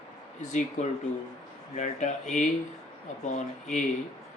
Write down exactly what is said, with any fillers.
is equal to delta A upon A